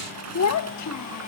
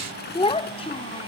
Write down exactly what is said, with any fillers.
What time?